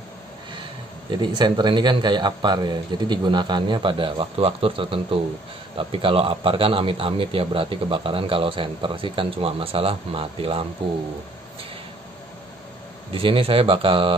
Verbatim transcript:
Jadi senter ini kan kayak apar ya, jadi digunakannya pada waktu-waktu tertentu. Tapi kalau apar kan amit-amit ya, berarti kebakaran. Kalau senter sih kan cuma masalah mati lampu. Di sini saya bakal